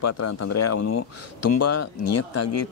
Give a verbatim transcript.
ಪಾತ್ರ ಅಂತಂದರೆ ಅವನು ತುಂಬ ನಿಯತ್ತಾಗಿ